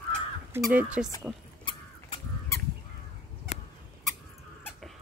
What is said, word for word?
ఇది తెచ్చేసుకో.